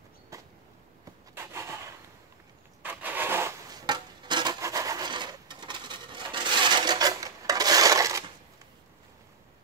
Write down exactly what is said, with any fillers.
(no speech)